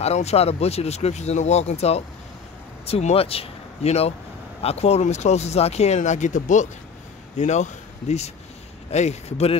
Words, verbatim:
I don't try to butcher the scriptures in the walk and talk too much, you know. I quote them as close as I can, and I get the book, you know. These, hey, but in